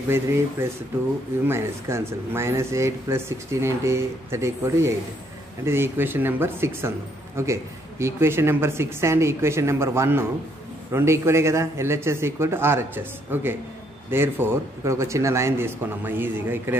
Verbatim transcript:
by three plus two ఇవి minus cancel minus eight plus sixteen ఏంటి that equal to eight అంటే ఇది equation number six అందు okay equation number six and equation number one రెండు ఈక్వలే కదా LHS equal to RHS okay there four ఇక్కడ ఒక చిన్న లైన్ తీసుకున్నామ్మా ఈజీగా ఇక్కడ